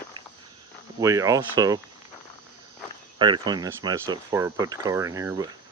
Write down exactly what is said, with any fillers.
we also, I gotta clean this mess up before I put the car in here, but